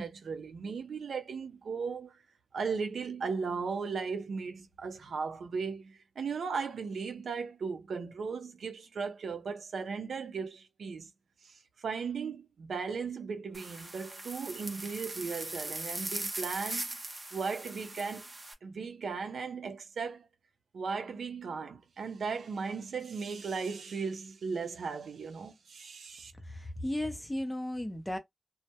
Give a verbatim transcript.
naturally. Maybe letting go a little allow life meets us halfway. And you know, I believe that too. Controls give structure, but surrender gives peace. Finding balance between the two in the real challenge, and we plan what we can we can and accept what we can't, and that mindset make life feels less heavy, you know. Yes, you know that.